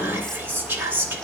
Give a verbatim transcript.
Life is just